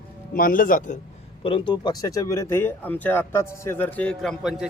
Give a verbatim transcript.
मानलं जातं, परंतु पक्षाच्या विरोधातही आमच्या आत्ताच शेजारचे ग्रामपंचायत